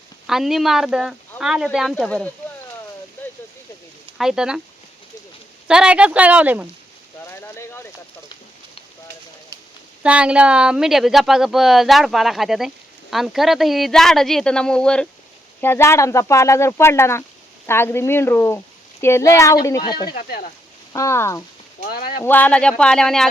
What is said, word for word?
आणि निमार्द आले ते आमच्या बरं हाय तर ना चराय कस काय गावलंय मग चांगलं मीडिया बी गप्पा गप झाडपाला खात्यात आणि खरं तर ही झाडं जी येतं ना मग वर ह्या झाडांचा पाला जर पडला ना तर अगदी मेंढरू ते लय आवडीने खात हा वालाच्या पाल्याने